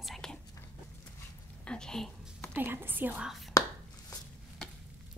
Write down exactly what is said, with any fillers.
Second. Okay, I got the seal off.